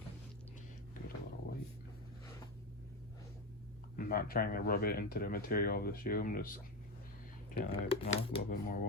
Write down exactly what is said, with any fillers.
Get a little light. I'm not trying to rub it into the material of the shoe. I'm just gently open off a little bit more